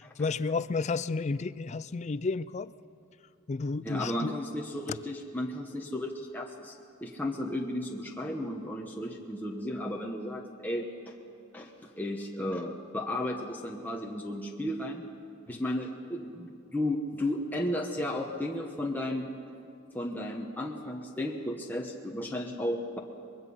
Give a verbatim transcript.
Zum Beispiel oftmals hast du eine Idee, hast du eine Idee im Kopf und du... Ja, aber man kann es nicht so richtig, man kann es nicht so richtig, erstens, ich kann es dann irgendwie nicht so beschreiben und auch nicht so richtig visualisieren, aber wenn du sagst, ey, ich äh, bearbeite das dann quasi in so ein Spiel rein, ich meine, du, du änderst ja auch Dinge von deinem, von deinem Anfangsdenkprozess wahrscheinlich auch